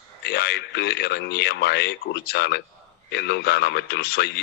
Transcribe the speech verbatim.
ആയിട്ട് ഇറങ്ങിയ മഴയെ കുറിച്ചാണ് എന്നും കാണാൻ പറ്റും.